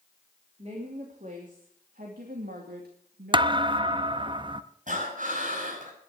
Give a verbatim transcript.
Naming the place had given Margaret no